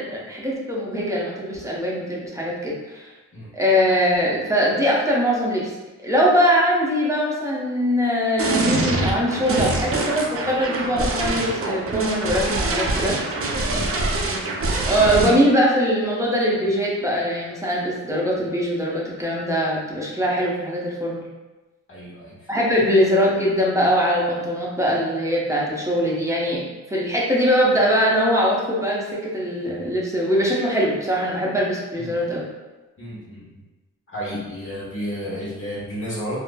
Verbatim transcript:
حاجات كده مبهجة لمّا تلبس ألوان وتلبس حاجات كده. إمم. آآ فدي أكتر معظم لبسي. لو بقى عندي بقى مثلًا meeting أو عندي شغل أو حاجة كده باضطر أجيب بقى مثلًا لبس formal ورسمي وحاجات كده. آآ وأميل بقى في الموضوع ده للبيجات بقى، يعني مثلًا ألبس درجات البيج ودرجات الكلام ده بتبقى شكلها حلو في الحاجات الformal. أيوه، أيوه باحب فهمتِك. البليزرات جدًا بقى وعلى البنطلونات بقى اللي هي بتاعة الشغل دي، يعني في الحتة دي بقى بابدأ بقى أنوّع وأدخل بقى لسكة ال اللبس وبيبقى شكله حلو بصراحة، أنا باحب ألبس إمم. بليزرات أوي. إمم، إمم، إمم. حقيقي بي ال البليزرات